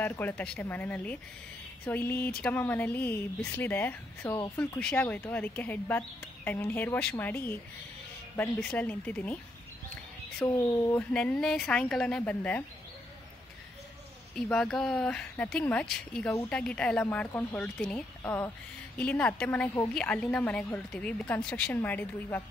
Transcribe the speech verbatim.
ಹಾರ್ಕೊಳ್ಳುತ್ತಷ್ಟೇ ಮನೆಯಲ್ಲಿ. ಸೊ ಇಲ್ಲಿ ಚಿಕ್ಕಮ್ಮ ಮನೇಲಿ ಬಿಸಿಲಿದೆ, ಸೊ ಫುಲ್ ಖುಷಿಯಾಗೋಯ್ತು. ಅದಕ್ಕೆ head Baat I mean hair wash ಮಾಡಿ ಬಂದು ಬಿಸಿಲಲ್ಲಿ ನಿಂತಿದ್ದೀನಿ. ಸೊ ನೆನ್ನೆ ಸಾಯಂಕಾಲನೇ ಬಂದೆ. ಇವಾಗ ನಥಿಂಗ್ ಮಚ್. ಈಗ ಊಟ ಗೀಟ ಎಲ್ಲ ಮಾಡ್ಕೊಂಡು ಹೊರಡ್ತೀನಿ. ಇಲ್ಲಿಂದ ಅತ್ತೆ ಮನೆಗೆ ಹೋಗಿ ಅಲ್ಲಿಂದ ಮನೆಗೆ ಹೊರಡ್ತೀವಿ. ಕನ್ಸ್ಟ್ರಕ್ಷನ್ ಮಾಡಿದರು ಇವಾಗ